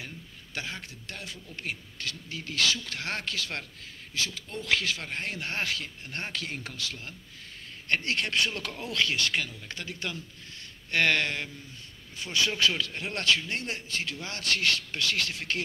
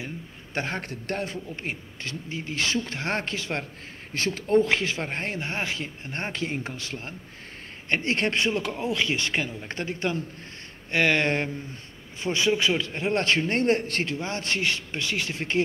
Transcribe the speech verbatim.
daar haakt de duivel op in. Dus die, die zoekt haakjes, waar, die zoekt oogjes waar hij een, haakje, een haakje in kan slaan. En ik heb zulke oogjes kennelijk, dat ik dan eh, voor zulke soort relationele situaties precies de verkeerde